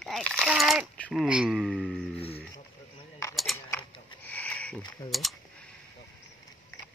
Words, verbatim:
Hmm.